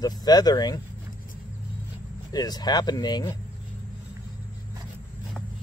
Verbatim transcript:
the feathering is happening